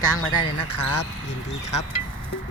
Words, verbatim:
กลางมาได้เลยนะครับยินดีครับ